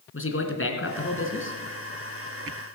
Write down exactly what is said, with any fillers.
Was he going to bankrupt the whole business?